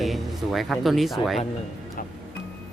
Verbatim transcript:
สวยครับตัวนี้สวย